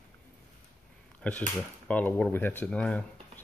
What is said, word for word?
That's just a bottle of water we had sitting around.